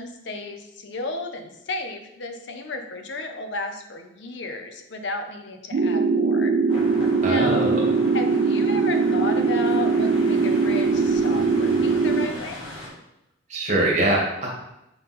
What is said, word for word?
stays sealed and safe, the same refrigerant will last for years without needing to add more. Now, Oh. have you ever thought about what can make a fridge stop working the right way? Sure, yeah.